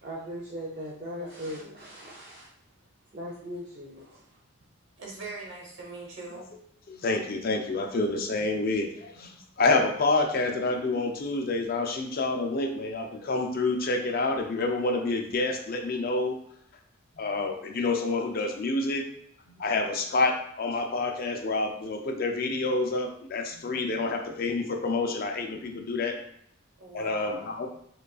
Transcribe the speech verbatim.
I appreciate that. That is sweet. It's nice to meet you. It's very nice to meet you. Thank you, thank you. I feel the same way. I have a podcast that I do on Tuesdays. I'll shoot y'all the link, man. Y'all can come through, check it out. If you ever want to be a guest, let me know. Uh, if you know someone who does music, I have a spot on my podcast where I'll you know, put their videos up. That's free. They don't have to pay me for promotion. I hate when people do that. And um,